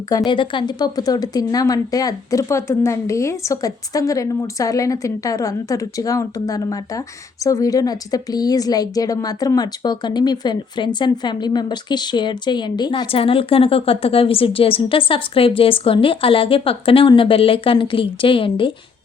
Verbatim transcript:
కానీ ఏదో కందిపప్పుతోటి తిన్నామంటే అద్దరిపోతుందండి. సో ఖచ్చితంగా రెండు మూడు సార్లు అయినా తింటారు, అంత రుచిగా ఉంటుందన్నమాట. సో వీడియో నచ్చితే ప్లీజ్ లైక్ చేయడం మాత్రం మర్చిపోకండి. మీ ఫ్రెండ్స్ అండ్ ఫ్యామిలీ మెంబర్స్కి షేర్ చేయండి. నా ఛానల్ కనుక కొత్తగా విజిట్ చేస్తుంటే సబ్స్క్రైబ్ చేసుకోండి. అలాగే పక్కనే ఉన్న బెల్ ఐకాన్ని క్లిక్ చేయండి.